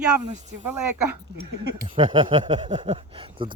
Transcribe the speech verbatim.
Явності велика.